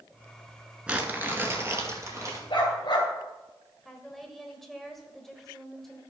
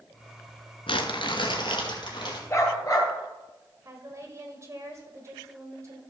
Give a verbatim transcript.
Has the lady any chairs for the gypsy woman to